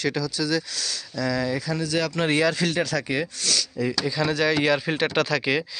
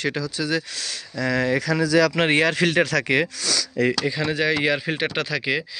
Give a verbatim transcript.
সেটা হচ্ছে যে এখানে যে আপনার এয়ার ফিল্টার থাকে, এখানে যে এয়ার ফিল্টারটা থাকে